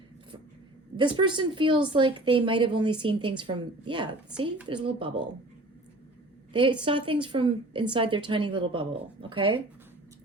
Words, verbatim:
This person feels like they might have only seen things from, yeah, see, there's a little bubble. They saw things from inside their tiny little bubble, okay?